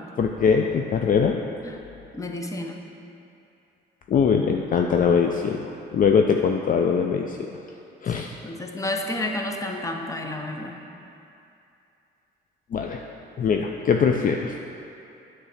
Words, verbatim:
¿Por qué? ¿Qué carrera? Medicina. Uy, me encanta la medicina. Luego te cuento algo de medicina. Entonces, no es que reconozcan tanto ahí, la verdad. Vale. Mira, ¿qué prefieres?